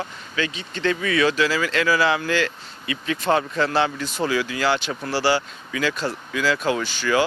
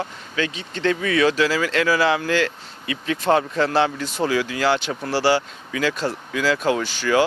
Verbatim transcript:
ve gitgide büyüyor. Dönemin en önemli iplik fabrikalarından birisi oluyor. Dünya çapında da üne, üne kavuşuyor.